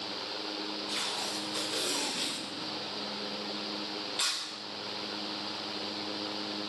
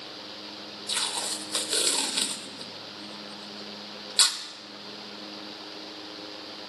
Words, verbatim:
(no speech)